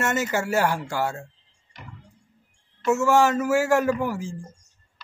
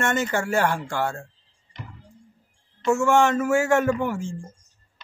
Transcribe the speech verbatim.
ਇਹਨਾਂ ਨੇ ਕਰ ਲਿਆ ਹੰਕਾਰ। ਭਗਵਾਨ ਨੂੰ ਇਹ ਗੱਲ ਭਾਉਂਦੀ ਨਹੀਂ।